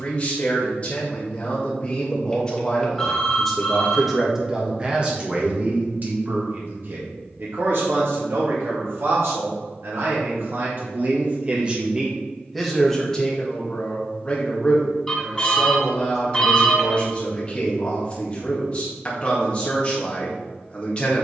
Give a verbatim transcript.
Reach stared intently down the beam of ultraviolet light, which the doctor directed down the passageway leading deeper into the cave. It corresponds to no recovered fossil, and I am inclined to believe it is unique. Visitors are taken over a regular route and are seldom allowed to visit portions of the cave off these routes. Captain on the searchlight, Lieutenant